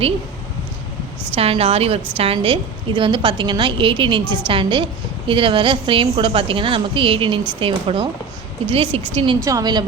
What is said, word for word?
Stand ஆரி work stand. இது வந்து பார்த்திங்கன்னா எயிட்டீன் இன்ச்சு ஸ்டாண்டு. இதில் வர ஃப்ரேம் கூட பார்த்திங்கன்னா நமக்கு எயிட்டீன் இன்ச் தேவைப்படும். இதுலேயே சிக்ஸ்டீன் இன்ச்சும் அவைலபிள்